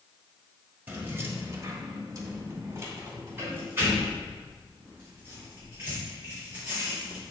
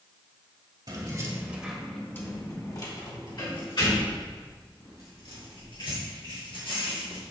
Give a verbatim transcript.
(no speech)